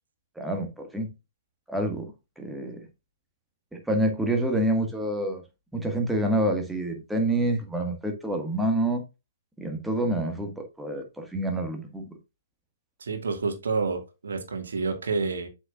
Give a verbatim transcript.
ganaron, por fin, algo. Que España es curioso, tenía muchos, mucha gente que ganaba, que sí, de tenis, baloncesto, balonmano, y en todo menos en fútbol. Pues por fin ganaron los de fútbol. Sí, pues justo les coincidió que